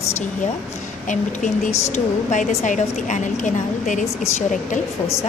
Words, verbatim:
here, and between these two, by the side of the anal canal, there is ischiorectal fossa.